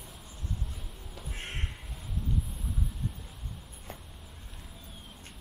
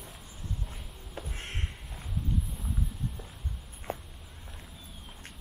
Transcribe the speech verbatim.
(no speech)